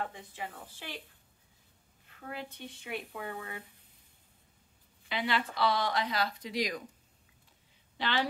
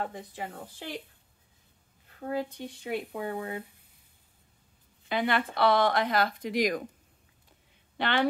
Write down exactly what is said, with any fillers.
this general shape. Pretty straightforward. And that's all I have to do. Now I'm